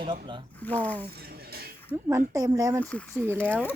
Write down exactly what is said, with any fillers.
ลบเหรอบอกมันเต็มแล้วมันสิบสี่แล้ว